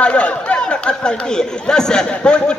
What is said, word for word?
Ayon, Black at ninety, last point